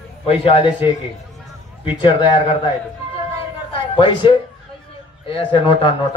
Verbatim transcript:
पैसे आले से की पिक्चर तयार करता येते पैसे ऐसे नोटा नोटा